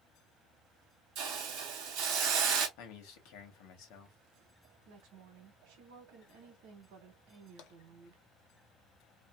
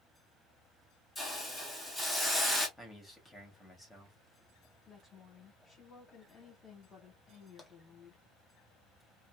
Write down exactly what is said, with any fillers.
I'm used to caring for myself. Next morning, she woke in anything but an amiable mood.